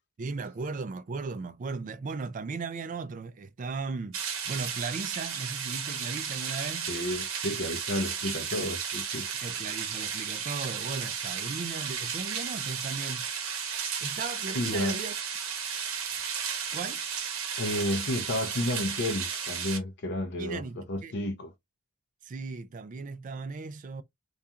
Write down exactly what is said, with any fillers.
Sí, me acuerdo, me acuerdo, me acuerdo. De- Bueno, también habían otros. Está, mm, bueno, Clarisa, no sé si viste Clarisa alguna vez. Sí, sí, Clarisa lo explica todo. Sí, sí. Que Clarisa lo explica todo. Bueno, Sabrina, de después habían otros también. Estaba Clarisa de Tina, Río. ¿Cuál? eh, sí, estaba Tina Michelle también, que eran de Kina los, los dos Nickel. chicos. Sí, también estaban esos.